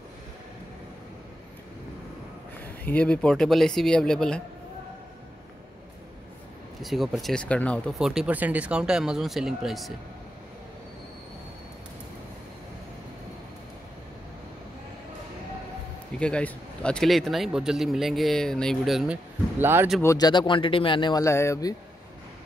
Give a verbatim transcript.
ये भी portable AC भी अवेलेबल है, किसी को परचेज़ करना हो तो चालीस परसेंट डिस्काउंट है अमेज़ॉन सेलिंग प्राइस से। ठीक है गाइस, तो आज के लिए इतना ही। बहुत जल्दी मिलेंगे नई वीडियोज़ में। लार्ज बहुत ज़्यादा क्वांटिटी में आने वाला है अभी।